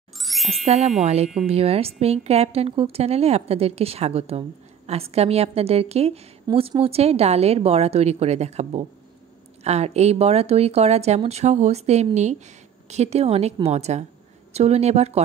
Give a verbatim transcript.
আসসালামু আলাইকুম viewers, spring craft and cook চ্যানেলে আপনাদেরকে স্বাগতম। আজকে আমি আপনাদেরকে মুচমুচে ডালের বড়া তৈরি করে দেখাবো। আর এই বড়া তৈরি করা যেমন সহজ তেমনি খেতেও অনেক মজা। চলুন এবার